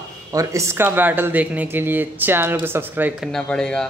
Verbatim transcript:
और इसका बैटल देखने के लिए चैनल को सब्सक्राइब करना पड़ेगा।